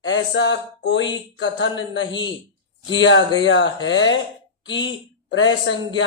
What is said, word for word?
ऐसा कोई कथन नहीं किया गया है कि प्रसंज्ञा